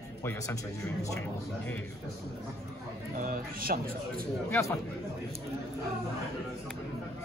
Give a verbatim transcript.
what you're essentially doing is changing the behavior. Uh, shunt. Yeah, that's fine.